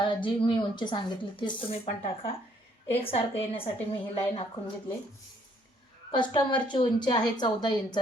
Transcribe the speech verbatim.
जी मी उंची सांगितली तीच तुम्ही पण टाका। एकसारखं येण्यासाठी मी ही लाईन आखून घेतली। कस्टमरची उंची आहे चौदा इंच।